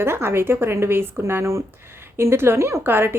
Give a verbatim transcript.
కదా, అవి అయితే ఒక రెండు వేసుకున్నాను. ఇందులోని ఒక అర టీ